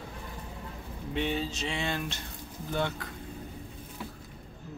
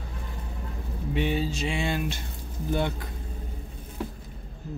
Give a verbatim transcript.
Beige and black.